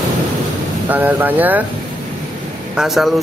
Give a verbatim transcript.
Tanda tanya asal